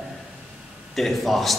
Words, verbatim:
do it fast.